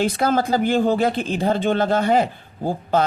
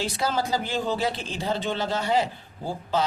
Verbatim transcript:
इसका मतलब ये हो गया कि इधर जो लगा है वो